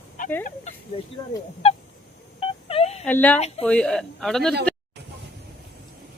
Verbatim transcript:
അല്ല പോയി അവിടെ നിർത്തി.